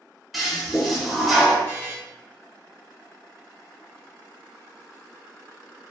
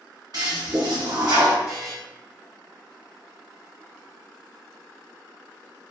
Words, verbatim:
(no speech)